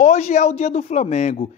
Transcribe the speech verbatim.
Hoje é o dia do Flamengo